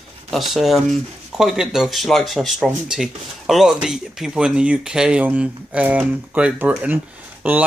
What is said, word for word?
That's um, quite good though, because she likes her strong tea. A lot of the people in the U K, on um, Great Britain,